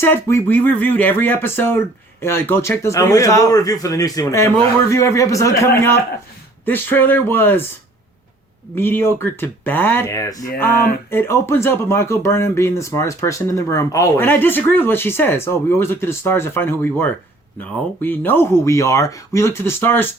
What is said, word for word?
said, we, we reviewed every episode. Uh, go check those videos and we, out. We'll review for the new season when it and comes we'll out. review every episode coming up. This trailer was mediocre to bad. Yes. Yeah. Um, it opens up with Michael Burnham being the smartest person in the room. Always. And I disagree with what she says. Oh, we always look to the stars to find who we were. No, we know who we are. We look to the stars